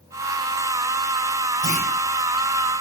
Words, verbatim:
(no speech)